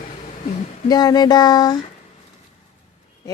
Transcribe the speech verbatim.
എന്താണെടാ?